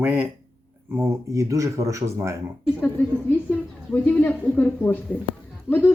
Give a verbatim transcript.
Ми її дуже хорошо знаємо. триста тридцять вісім, будівля Укрпошти. Ми дуже